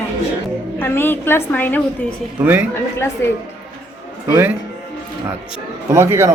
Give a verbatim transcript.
আমি ক্লাস নাইনে ভর্তি হয়েছি। তুমি? আমি ক্লাস এইট। তুমি? আচ্ছা, তোমাকে কেন